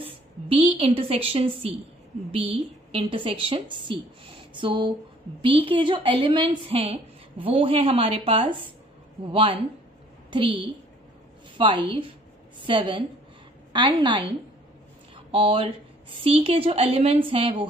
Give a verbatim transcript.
B intersection C, B intersection C. So B के जो elements हैं वो हैं हमारे पास one, three, five, seven and nine, और C के जो एलिमेंट्स हैं वो